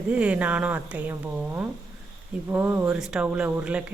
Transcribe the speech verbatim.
இது நானும் அத்தையும் போவோம். இப்போது ஒரு ஸ்டவ்வில் உருளைக்கிழங்கு